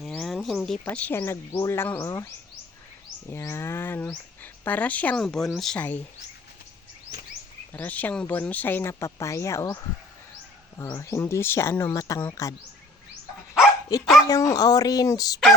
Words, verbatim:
Yan, hindi pa siya naggulang, oh. Yan. Para siyang bonsai. Para siyang bonsai na papaya, oh. Oh, hindi siya ano matangkad. Ito yung orange po